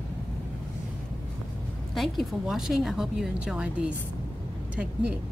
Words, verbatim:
Thank you for watching. I hope you enjoyed these techniques.